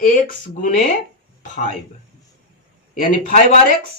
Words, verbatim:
x गुने five, यानी five are x